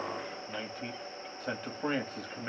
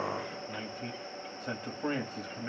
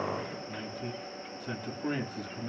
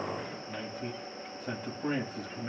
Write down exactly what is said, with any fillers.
nineteenth Central France is coming.